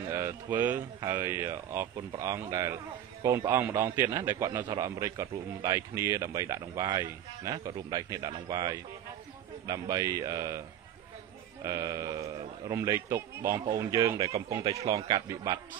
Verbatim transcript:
thưa hơi ở con prong đại con prong mà đong tiền á để quạt nó sau đó America có rùm đại kia đầm bay đại đồng vai nè có rùm đại kia đại đồng vai đầm bay rùm lấy tục bom phong dương để cầm phong tay chlong cạt bị bạt